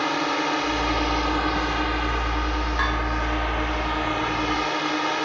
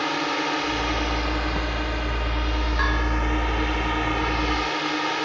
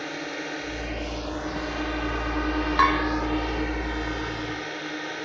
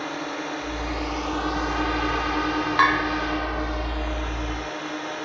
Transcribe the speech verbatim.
(no speech)